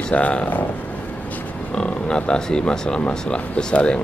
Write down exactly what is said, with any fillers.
bisa mengatasi masalah-masalah besar yang